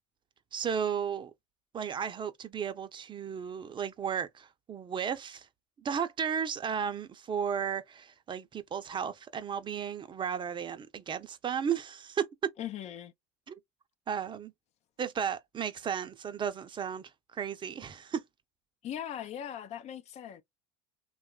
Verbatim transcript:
So, like, I hope to be able to like work with doctors um, for like people's health and well-being rather than against them. Hmm. Um, if that makes sense and doesn't sound crazy. Yeah, yeah, that makes sense.